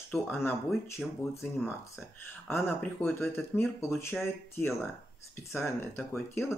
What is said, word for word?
что она будет, чем будет заниматься. Она приходит в этот мир, получает тело, специальное такое тело,